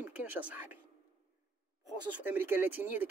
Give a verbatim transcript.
يمكنش اصاحبي خصوص في امريكا اللاتينيه